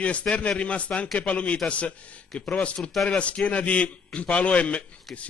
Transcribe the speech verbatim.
esterna è rimasta anche Palomitas, che prova a sfruttare la schiena di Paolo M, che si